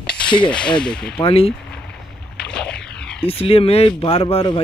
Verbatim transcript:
ठीक है। ये देखो पानी, इसलिए मैं बार बार भाई